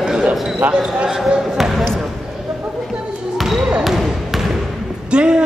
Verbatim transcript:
Huh? Damn!